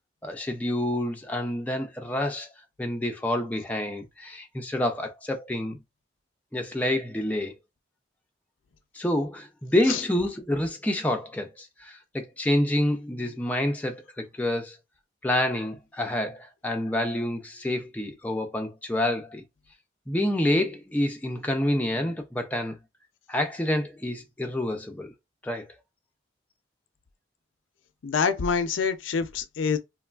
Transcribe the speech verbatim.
uh, schedules and then rush when they fall behind instead of accepting a slight delay. So they choose risky shortcuts. Like changing this mindset requires planning ahead and valuing safety over punctuality. Being late is inconvenient, but an accident is irreversible, right? That mindset shifts is